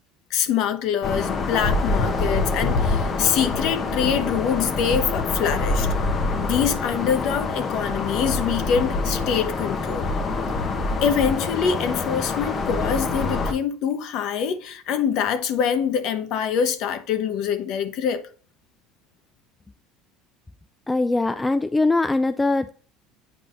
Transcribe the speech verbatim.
Smugglers, black markets, and secret trade routes they f- flourished. These underground economies weakened state control. Eventually, enforcement costs they became too high, and that's when the empire started losing their grip. Uh, yeah, and you know, another